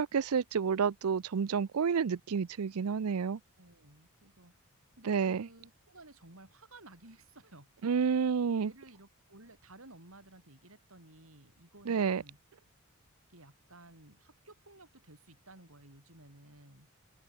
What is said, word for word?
생각했을지 몰라도 점점 꼬이는 느낌이 들긴 하네요. 네. 그래서 네. 그 순간에 정말 화가 나긴 했어요. 음. 얘를 이렇게 원래 다른 엄마들한테 얘기를 했더니 네. 이거는 이게 약간 학교 폭력도 될 수 있다는 거예요, 요즘에는.